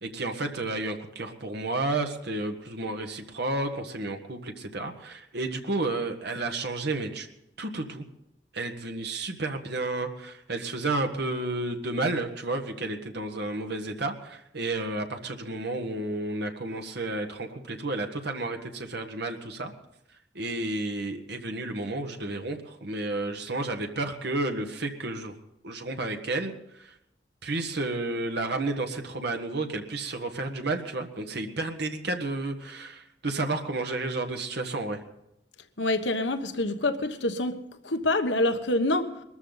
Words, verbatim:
et qui en fait euh, a eu un coup de cœur pour moi. C'était euh, plus ou moins réciproque, on s'est mis en couple, et cetera. Et du coup, euh, elle a changé, mais du tout au tout. Elle est devenue super bien. Elle se faisait un peu de mal, tu vois, vu qu'elle était dans un mauvais état. Et euh, à partir du moment où on a commencé à être en couple et tout, elle a totalement arrêté de se faire du mal, tout ça. Et est venu le moment où je devais rompre. Mais euh, justement, j'avais peur que le fait que je, je rompe avec elle puisse euh, la ramener dans ses traumas à nouveau, qu'elle puisse se refaire du mal, tu vois. Donc c'est hyper délicat de, de savoir comment gérer ce genre de situation, ouais. Ouais, carrément, parce que du coup, après, tu te sens coupable, alors que non.